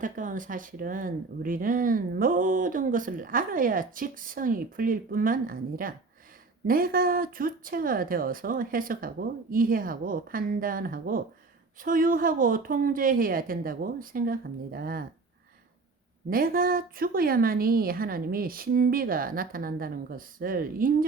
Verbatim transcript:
안타까운 사실은 우리는 모든 것을 알아야 직성이 풀릴 뿐만 아니라 내가 주체가 되어서 해석하고 이해하고 판단하고 소유하고 통제해야 된다고 생각합니다. 내가 죽어야만이 하나님의 신비가 나타난다는 것을 인정